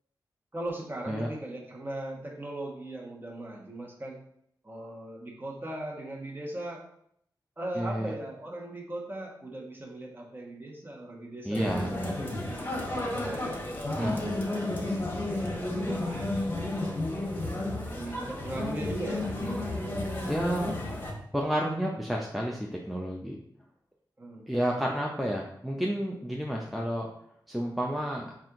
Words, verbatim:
Kalau sekarang Kayak tadi kali ya, karena teknologi yang udah maju Mas kan, eee, di kota dengan di desa, eee, Iya apa iya. ya, orang di kota udah bisa melihat apa yang di desa, orang di desa Iya. udah melihat apa yang di kota gitu kan. Nah. Ada pengaruhnya juga ya teknologi? Ya, pengaruhnya besar sekali sih teknologi. Oke Ya oke. karena apa ya, mungkin gini Mas, kalau seumpama